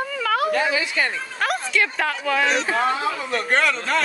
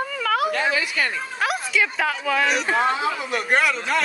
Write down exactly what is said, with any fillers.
No. I'll skip that one.